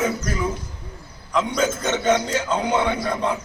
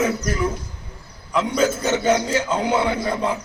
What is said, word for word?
ఎంపీలు అంబేద్కర్ గారిని అవమానంగా